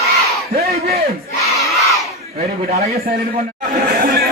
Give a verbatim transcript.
Very good. అలాగే silent